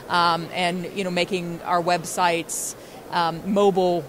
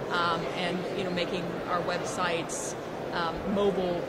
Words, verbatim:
um, and you know making our websites um, mobile